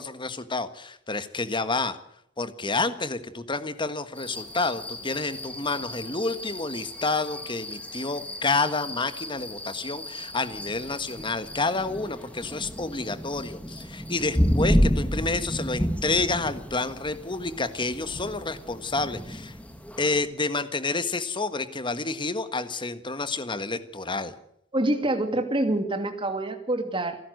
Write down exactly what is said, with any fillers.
los resultados. Pero es que ya va, porque antes de que tú transmitas los resultados, tú tienes en tus manos el último listado que emitió cada máquina de votación a nivel nacional, cada una, porque eso es obligatorio. Y después que tú imprimes eso, se lo entregas al Plan República, que ellos son los responsables eh, de mantener ese sobre que va dirigido al Centro Nacional Electoral. Oye, te hago otra pregunta, me acabo de acordar.